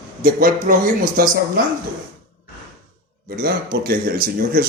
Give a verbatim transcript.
¿De cuál prójimo estás hablando? ¿Verdad? Porque el Señor Jesús